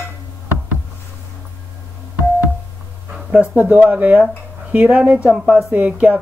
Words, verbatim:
प्रश्न दो आ गया, हीरा ने चंपा से क्या